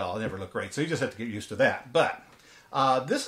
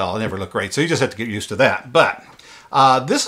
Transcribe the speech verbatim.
I'll never look great. So you just have to get used to that. But uh, this